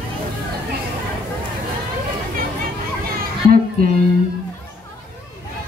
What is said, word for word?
Okay.